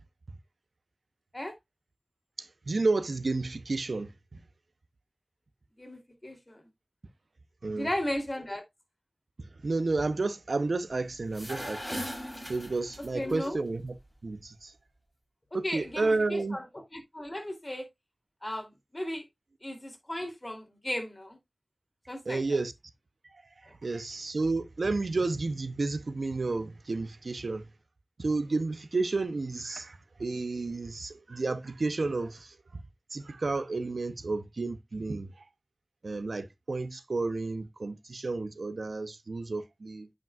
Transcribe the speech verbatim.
Eh? Do you know what is gamification? Gamification. Did Mm. I mention that? No, no, I'm just I'm just asking. I'm just asking. So because my Okay, question no. will help you with it. Okay, Okay. gamification. Um. Okay, cool. Let me say, um, maybe it is coined from game now, something Uh, like that. yes. Yes. So let me just give the basic meaning of gamification. So gamification is is the application of typical elements of game playing, um, like point scoring, competition with others, rules of play.